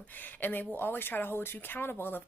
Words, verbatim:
and they will always try to hold you accountable of